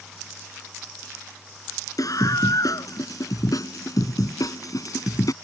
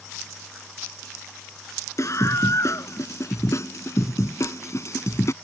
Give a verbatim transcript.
(no speech)